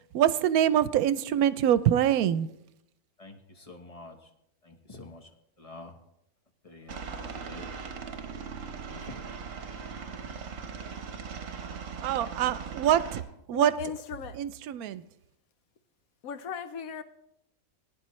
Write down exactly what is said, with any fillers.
What's the name of the instrument you are playing? Thank you so much. Thank you so much, Abdullah. Actually, I appreciate. Oh, uh, what what Instrument. instrument? We're trying to figure